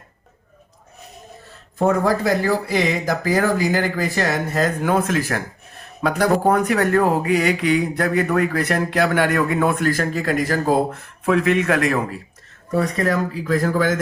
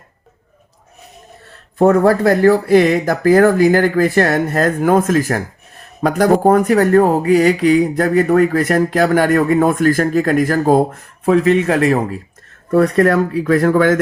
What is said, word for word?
For what value of a the pair of linear equation has no solution? मतलब वो कौन सी value होगी a की जब ये दो इक्वेशन क्या बना रही होगी, नो सोल्यूशन की कंडीशन को फुलफिल कर रही होंगी। तो इसके लिए हम इक्वेशन को पहले